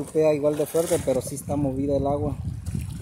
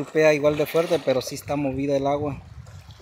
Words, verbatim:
Golpea igual de fuerte, pero sí está movida el agua.